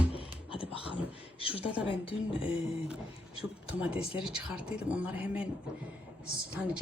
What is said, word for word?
Hadi bakalım. Şurada da ben dün e, şu domatesleri çıkarttıydım. Onları hemen hani